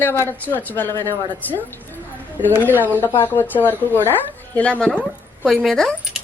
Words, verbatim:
వాడచ్చు, అచ్చు బెల్లమైనా వాడచ్చు. ఇదిగోండి ఇలా ఉండపాకం వచ్చే వరకు కూడా ఇలా మనం పొయ్యి మీద